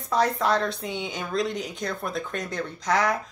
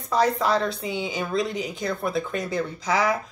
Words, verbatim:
spice cider scene and really didn't care for the cranberry pie.